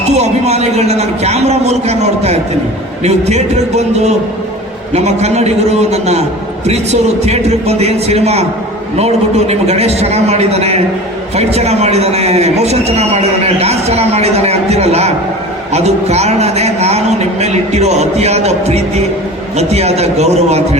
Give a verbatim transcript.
ಅಭಿಮಾನಿಗಳನ್ನ ನಾನು ಕ್ಯಾಮ್ರಾ ಮೂಲಕ ನೋಡ್ತಾ ಇರ್ತೀನಿ. ನೀವು ಥಿಯೇಟ್ರಿಗೆ ಬಂದು ನಮ್ಮ ಕನ್ನಡಿಗರು ನನ್ನ ಪ್ರೀತಿಸೋರು ಥಿಯೇಟ್ರಿಗೆ ಬಂದು ಏನು ಸಿನಿಮಾ ನೋಡ್ಬಿಟ್ಟು ನಿಮ್ಮ ಗಣೇಶ್ ಚೆನ್ನಾಗಿ ಮಾಡಿದ್ದಾನೆ, ಫೈಟ್ ಚೆನ್ನಾಗಿ ಮಾಡಿದ್ದಾನೆ, ಎಮೋಷನ್ ಚೆನ್ನಾಗಿ ಮಾಡಿದ್ದಾನೆ, ಡ್ಯಾನ್ಸ್ ಚೆನ್ನಾಗಿ ಮಾಡಿದ್ದಾನೆ ಅಂತಿರಲ್ಲ, ಅದು ಕಾರಣನೇ ನಾನು ನಿಮ್ಮ ಮೇಲೆ ಇಟ್ಟಿರೋ ಅತಿಯಾದ ಪ್ರೀತಿ, ಅತಿಯಾದ ಗೌರವ ಅಂತ ಹೇಳಿ.